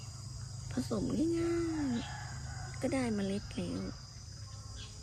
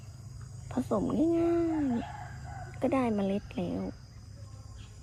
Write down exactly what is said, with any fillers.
ผสมง่ายๆก็ได้เมล็ดแล้ว